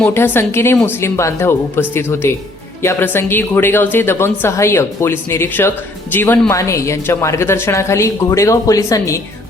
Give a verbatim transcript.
मोठ्या संख्येने मुस्लिम बांधव उपस्थित होते। या प्रसंगी घोडेगावचे दबंग सहाय्यक पोलीस निरीक्षक जीवन माने यांच्या मार्गदर्शनाखाली घोडेगाव पोलिसांनी